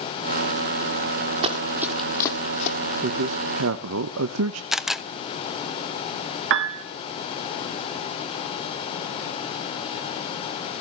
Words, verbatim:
Tickets capital of thirteen.